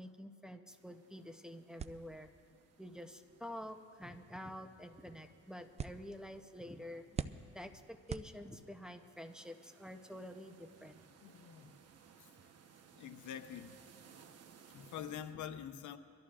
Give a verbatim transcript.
Making friends would be the same everywhere. You just talk, hang out, and connect. But I realized later the expectations behind friendships are totally different. Exactly. For example, in some